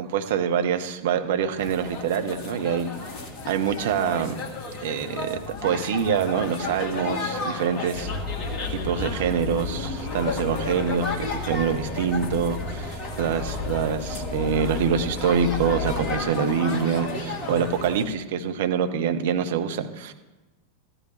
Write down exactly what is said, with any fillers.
compuesta de varias, va, varios géneros literarios, ¿no? Y hay, hay mucha eh, poesía, ¿no? En los salmos, diferentes tipos de géneros, están los evangelios, que es un género distinto, las, las, eh, los libros históricos, el comienzo de la Biblia, o el Apocalipsis, que es un género que ya, ya no se usa.